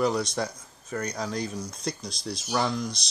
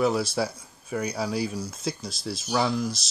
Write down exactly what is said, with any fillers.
well as that very uneven thickness. There's runs